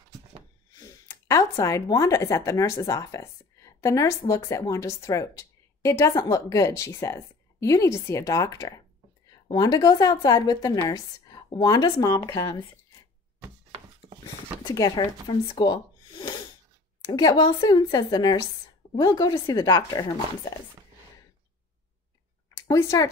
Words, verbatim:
Outside, Wanda is at the nurse's office. The nurse looks at Wanda's throat. "It doesn't look good," she says. "You need to see a doctor." Wanda goes outside with the nurse. Wanda's mom comes to get her from school. "Get well soon," says the nurse. "We'll go to see the doctor," her mom says. We start